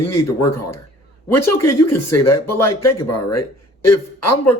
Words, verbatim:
You need to work harder. Which, okay, you can say that, but like, think about it, right? If I'm working